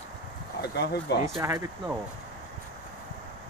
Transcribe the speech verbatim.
Aika hyvä. Niin sä heitit noin.